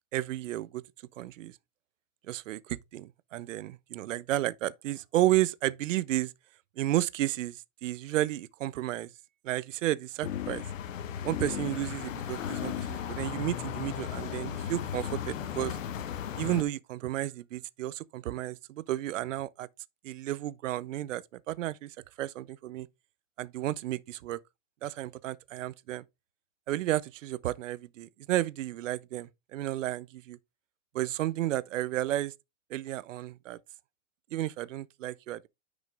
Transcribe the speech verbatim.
every year we'll go to two countries just for a quick thing. And then, you know, like that, like that. There's always, I believe there's, in most cases, there's usually a compromise. Like you said, it's sacrifice. One person loses a bit of this, one person, but then you meet in the middle and then you feel comforted because even though you compromise a bit, they also compromise. So both of you are now at a level ground, knowing that my partner actually sacrificed something for me and they want to make this work. That's how important I am to them. I believe you have to choose your partner every day. It's not every day you will like them. Let me not lie and give you. But it's something that I realized earlier on that even if I don't like you at